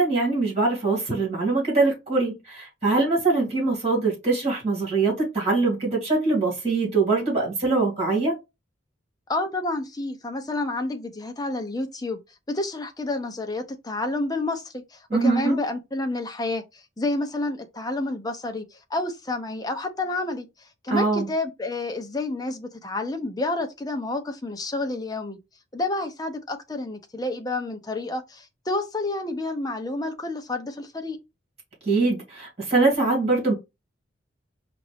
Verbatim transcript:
يعني مش باعرف أوصّل المعلومة كده للكل، فهل مثلًا في مصادر تشرح نظريات التعلُّم كده بشكل بسيط وبرضه بأمثلة واقعية؟ آه طبعًا في، فمثلًا عندِك فيديوهات على اليوتيوب بتشرح كده نظريات التعلُّم بالمصري، وكمان اهم. بأمثلة من الحياة، زي مثلًا التعلُّم البصري أو السمعي أو حتى العملي، كمان آه. كتاب آآ إزاي الناس بتتعلّم بيعرض كده مواقف من الشغل اليومي، وده بقى هيساعدِك أكتر إنِّك تلاقي بقى من طريقة توصّلي يعني بيها المعلومة لكل فرد في الفريق. أكيد، بس أنا ساعات برضه